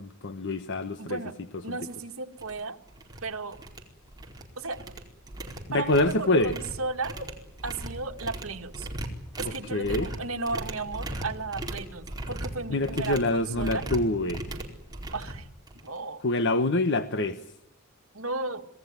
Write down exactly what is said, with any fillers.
con Luisa los bueno, trajecitos. No sé si se pueda, pero, o sea, para de poder se puede. Consola ha sido la Play dos. Es que okay. yo le tengo un enorme amor a la Play dos, porque fue mi Mira que yo la dos no la tuve. Ay, no. Jugué la uno y la tres. No.